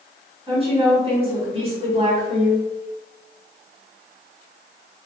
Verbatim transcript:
Don't you know things look beastly black for you?"